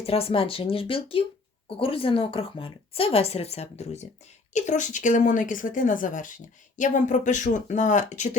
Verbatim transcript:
раз менше, ніж білків кукурудзяного крохмалю. Це весь рецепт, друзі. І трошечки лимонної кислоти на завершення. Я вам пропишу на чотири